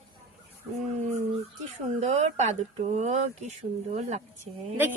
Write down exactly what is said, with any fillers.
কি সুন্দর পা দুটো, কি সুন্দর লাগছে।